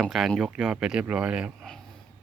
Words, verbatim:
ทำการยกยอดไปเรียบร้อยแล้ว